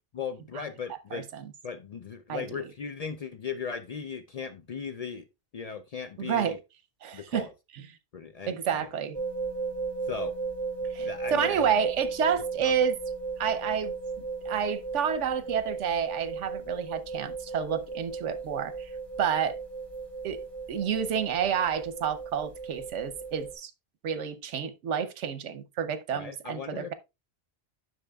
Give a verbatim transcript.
Well, right, but the, but like I D. refusing to give your I D, you can't be the, you know, can't be right. the cause. And, exactly. So, so I, anyway, it just is, I, I, I thought about it the other day. I haven't really had a chance to look into it more, but it, using A I to solve cold cases is really change, life-changing for victims right. and for their